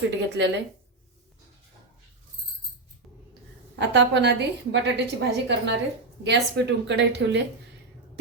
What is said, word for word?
पीठ घेतलेलं आहे. आता आपण आधी बटाट्याची भाजी करणार आहे. गॅस पेटवून कढई ठेवले.